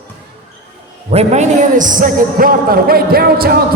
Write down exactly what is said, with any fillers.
Remaining in his second quarter, way downtown.